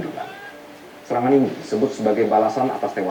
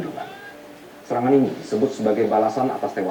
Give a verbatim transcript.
Serangan ini disebut sebagai balasan atas tewas